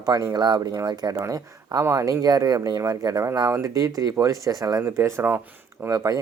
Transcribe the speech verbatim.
அப்பா நீங்களா அப்படிங்கிற மாதிரி கேட்டவொடனே, ஆமாம் நீங்கள் யார் அப்படிங்கிற மாதிரி கேட்டவன், நான் வந்து டி த்ரீ போலீஸ் ஸ்டேஷன்லேருந்து பேசுகிறோம், உங்கள் பையன்